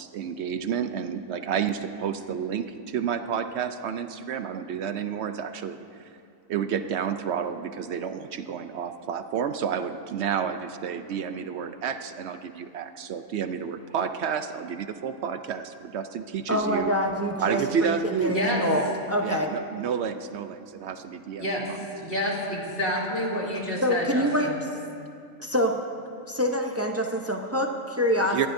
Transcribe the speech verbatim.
engagement. And like, I used to post the link to my podcast on Instagram. I don't do that anymore. It's actually, it would get down throttled because they don't want you going off platform. So I would now, I just say D M me the word X and I'll give you X. So D M me the word podcast, I'll give you the full podcast where Dustin teaches you. Oh my you. God, you I just give you that. Yes. Okay. Yeah, no, no links, no links. It has to be D M. Yes, yes, exactly what you just so said. Can you wait? So say that again, Justin. So hook, curiosity. You're